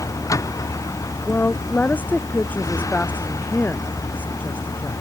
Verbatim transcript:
Well, let us take pictures as fast as we can, suggested Jack.